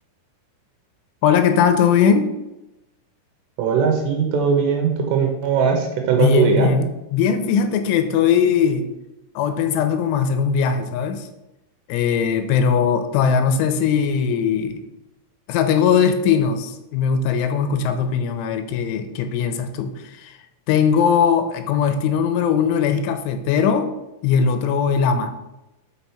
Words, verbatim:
Hola, ¿qué tal? ¿Todo bien? Hola, sí, todo bien. ¿Tú cómo vas? ¿Qué tal va tu Bien, día? bien. Bien, fíjate que estoy hoy pensando como hacer un viaje, ¿sabes? Eh, pero todavía no sé si... O sea, tengo dos destinos y me gustaría como escuchar tu opinión, a ver qué, qué piensas tú. Tengo eh, como destino número uno el eje cafetero y el otro el Ama.